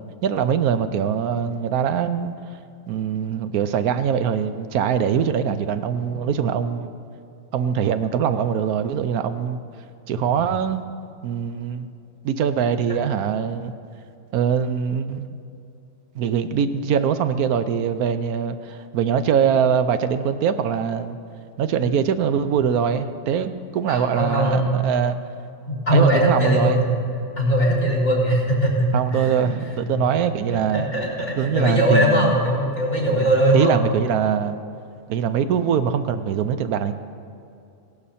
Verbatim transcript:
Nhất là mấy người mà kiểu ờ, người ta đã ừm, kiểu xài gã như vậy thôi, chả ai để ý với chuyện đấy cả, chỉ cần ông nói chung là ông ông thể hiện tấm lòng của ông là được rồi. Ví dụ như là ông chịu khó ừm, đi chơi về thì hả, ờ, nghỉ, nghỉ đi chơi đốn xong này kia rồi thì về nhà, về nhà nó chơi ờ, vài trận đến quân tiếp, hoặc là nói chuyện này kia trước vui, vui được rồi, thế cũng là gọi là À, ờ, ông ấy có bằng vẻ tấm thích lòng chơi được liên rồi. quân, ông có vẻ thích chơi liên quân nha. Không, tôi tôi, tôi nói kiểu như là giống như Là ví là dụ này đúng tìm, không, kiểu, kiểu ví dụ tôi đúng ý là phải không? kiểu như là kiểu như là mấy thú vui mà không cần phải dùng đến tiền bạc này.